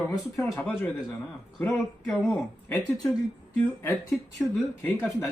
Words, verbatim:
수평을 잡아줘야 되잖아. 그럴 경우 애티튜드, 애티튜드 개인값이 낮